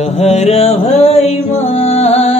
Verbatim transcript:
हर भाई माँ